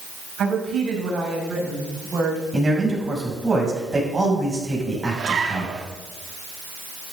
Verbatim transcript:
I repeated what I had written, where, in their intercourse with boys, they always take the active part.